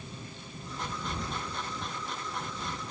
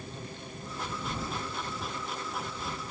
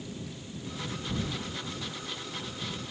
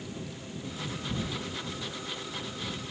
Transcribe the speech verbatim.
(no speech)